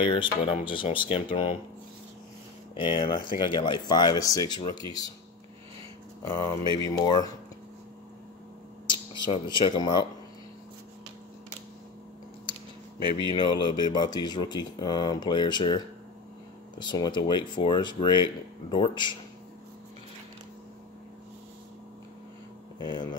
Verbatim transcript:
players, but I'm just gonna skim through them. And I think I got like five or six rookies, um, maybe more. So I have to check them out. Maybe you know a little bit about these rookie um, players here. This one went to Wake Forest, Greg Dortch. And uh,